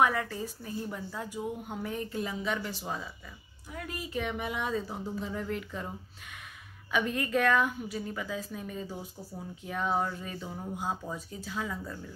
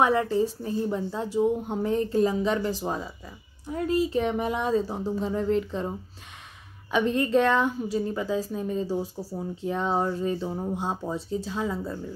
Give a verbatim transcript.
वाला टेस्ट नहीं बनता जो हमें एक लंगर में स्वाद आता है। अरे ठीक है, मैं ला देता हूँ, तुम घर में वेट करो। अब ये गया, मुझे नहीं पता, इसने मेरे दोस्त को फ़ोन किया और ये दोनों वहाँ पहुँच गए जहाँ लंगर मिल